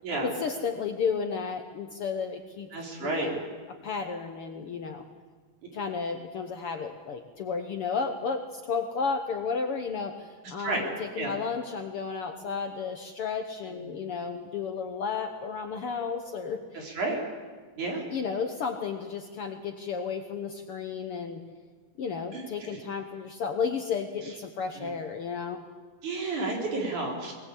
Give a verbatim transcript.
Yeah. consistently doing that and so that it keeps, That's you right. know, a pattern and, you know, Y kinda becomes a habit, like, to where you know, "Oh, well, it's twelve o'clock or whatever, you know, That's right. I'm taking my Yeah. lunch, I'm going outside to stretch and, you know, do a little lap around the house," or That's right. Yeah. you know, something to just kinda get you away from the screen and, you know, taking time for yourself like you said, getting some fresh air, you know? Yeah, I think it helps.